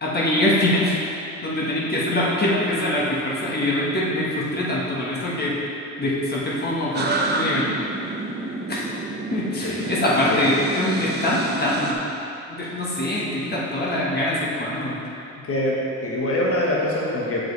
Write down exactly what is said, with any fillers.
hasta que llega el final, donde tenéis que hacer la búsqueda inversa de la Trifuerza, y de repente me frustré tanto con eso que de, solté el fuego como por un nivel. Sí. Esa parte es tan, tan, no sé, te quita todas las ganas de jugar. Que igual es una de las cosas como que